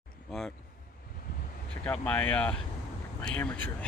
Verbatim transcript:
All right. Check out my uh, my hammer trick.